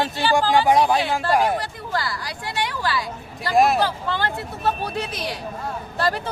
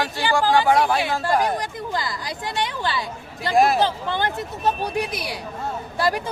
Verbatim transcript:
सिंह को अपना बड़ा भाई मानता है। ऐसे नहीं हुआ है, जब पवन सिंह तुमको बुद्धि दिए तभी